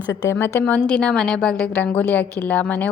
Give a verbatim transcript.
ಅನ್ಸುತ್ತೆ. ಮತ್ತು ಒಂದಿನ ಮನೆ ಬಾಗಿಲಿಗೆ ರಂಗೋಲಿ ಹಾಕಿಲ್ಲ, ಮನೆ